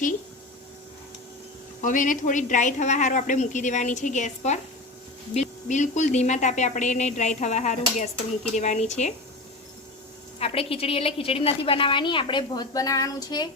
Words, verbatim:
હવે એને થોડી ડ્રાય થવા હારું આપણે મૂકી દેવાની છે ગેસ પર। બિલકુલ ધીમા તાપે આપણે એને ડ્રાય થવા હારું ગેસ પર મૂકી દેવાની છે। આપણે ખીચડી એટલે ખીચડી નથી બનાવવાની, આપણે ભાત બનાવવાનું છે।